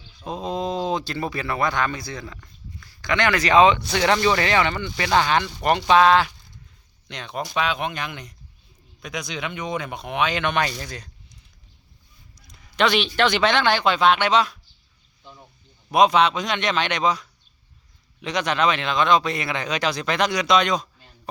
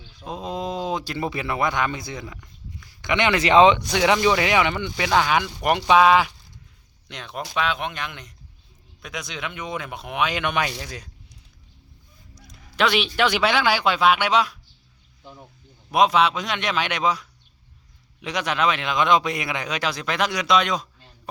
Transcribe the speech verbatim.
โอ้กินบ่เปลี่ยนหรอกว่าถามไม่ซื้อน่ะข้าวแนวนี่สิเอาซื้อน้ำโยนให้แนวนี่มันเป็นอาหารของปลาเนี่ยของปลาของยังนี่เป็นแต่ซื้อน้ำโยเนี่ยบักหอยหน่อไม้ยังสิเจ้าสิเจ้าสิไปทางไหนข่อยฝากได้ปะบ่ฝากไปเฮือนใช่ไหมได้ปะหรือก็สั่นเอาไว้นี่เราก็เอาไปเองก็ได้เออเจ้าสิไปทางอื่นต่ออยู่